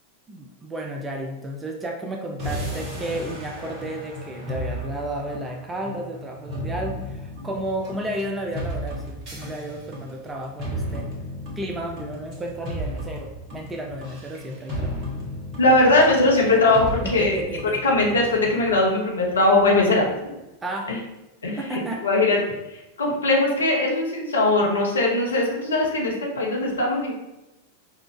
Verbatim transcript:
Bueno, Yari, entonces ya que me contaste que y me acordé de que te habías graduado de la de Caldas, de trabajo social, ¿cómo, cómo le ha ido en la vida laboral? ¿Sí? ¿Cómo le ha ido formando el trabajo en este clima donde uno no encuentra ni de mesero? Mentira, no, de mesero siempre hay trabajo. La verdad, yo solo siempre trabajo porque, irónicamente, después de que me gradué mi primer trabajo fue mesera. Ah. Imagínate. Complejo, es que es un sinsabor, no sé, no sé, es que tú sabes que en este país donde estamos